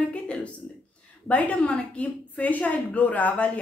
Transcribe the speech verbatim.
తెలుస్తుంది. బయట మనకి ఫేస్ ఆయిల్ గ్లో రావాలి